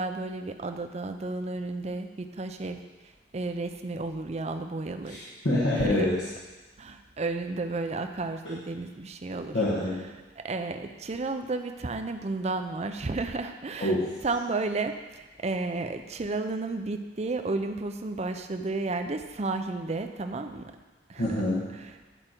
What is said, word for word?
böyle bir adada, dağın önünde bir taş ev e, resmi olur, yağlı boyalı. Evet. Önünde böyle akarsu deniz bir şey olur. Evet. E, Çıralı'da bir tane bundan var. Tam böyle e, Çıralı'nın bittiği, Olimpos'un başladığı yerde, sahilde, tamam mı?